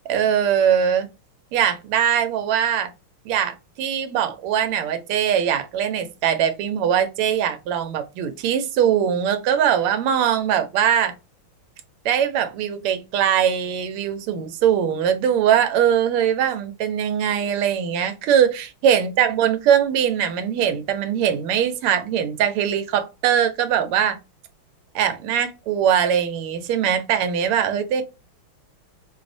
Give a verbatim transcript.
เอออยากได้เพราะว่าอยากที่บอกอ้วนน่ะว่าเจ๊อยากเล่นในสกายไดฟิ่งเพราะว่าเจ๊อยากลองแบบอยู่ที่สูงแล้วก็แบบว่ามองแบบว่าได้แบบวิวไกลๆวิวสูงๆแล้วดูว่าเออเฮ้ยว่ามันเป็นยังไงอะไรอย่างเงี้ยคือเห็นจากบนเครื่องบินน่ะมันเห็นแต่มันเห็นไม่ชัดเห็นจากเฮลิคอปเตอร์ก็แบบว่าแอบน่ากลัวอะไรอย่างงี้ใช่ไหมแต่อันนี้แบบเฮ้ยเจ๊